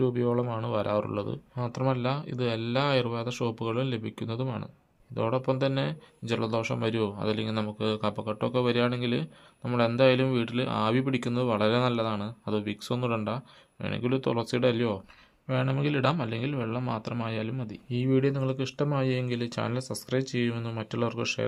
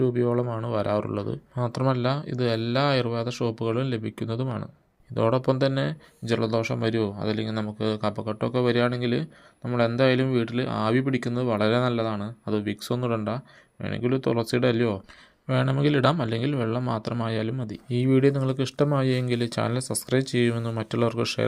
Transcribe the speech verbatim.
രൂപയോളമാണ് വരാറുള്ളത്. മാത്രമല്ല ഇത് എല്ലാ ആയുർവേദ ഷോപ്പുകളിലും ലഭിക്കുന്നതുമാണ്. ഇതോടൊപ്പം തന്നെ ജലദോഷം വരുമോ അതല്ലെങ്കിൽ നമുക്ക് കഫക്കെട്ടൊക്കെ വരികയാണെങ്കിൽ നമ്മൾ എന്തായാലും വീട്ടിൽ ആവി പിടിക്കുന്നത് വളരെ നല്ലതാണ്. അത് വിക്സ് ഒന്നും ഇടണ്ട, വേണമെങ്കിൽ തുളസിയുടെ ഇലയോ വേണമെങ്കിൽ ഇടാം, അല്ലെങ്കിൽ വെള്ളം മാത്രമായാലും മതി. ഈ വീഡിയോ നിങ്ങൾക്ക് ഇഷ്ടമായി എങ്കിൽ ചാനൽ സബ്സ്ക്രൈബ് ചെയ്യുമെന്ന് മറ്റുള്ളവർക്ക് ഷെയർ